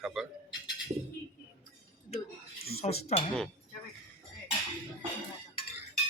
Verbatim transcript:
সস্তা